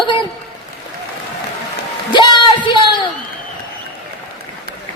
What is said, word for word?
Jai Shri Ram.